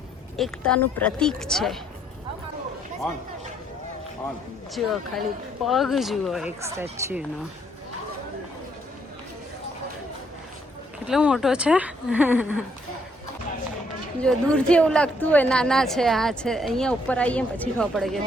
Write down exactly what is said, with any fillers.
એકતાનું પ્રતીક છે. જુઓ ખાલી પગ જુઓ એક સ્ટેચ્યુનો, કેટલો મોટો છે. જો દૂરથી એવું લાગતું હોય નાના છે, આ છે, અહીંયા ઉપર આવીએ પછી ખબર પડે કે